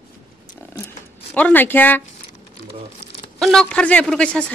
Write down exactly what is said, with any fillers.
Orang naik ya? Nok farjai purkai sasa.